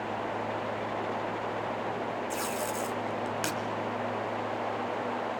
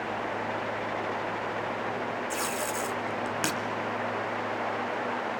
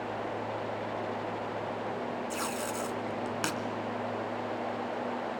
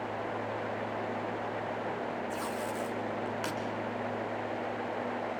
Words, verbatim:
(no speech)